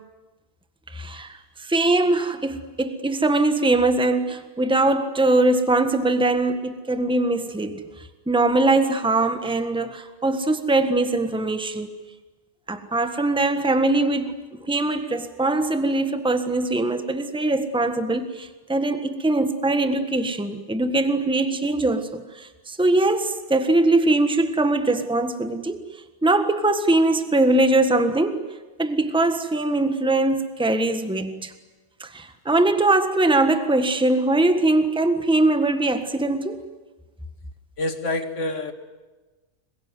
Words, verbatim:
Fame, if if, if someone is famous and without uh, responsible, then it can be mislead, normalize harm, and uh, also spread misinformation. Apart from them, family with fame with responsibility, if a person is famous but is very responsible, then it it can inspire education, educate and create change also. So yes, definitely fame should come with responsibility, not because fame is privilege or something, but because fame influence carries weight. I wanted to ask you another question. Why do you think can fame ever be accidental? Yes, like uh,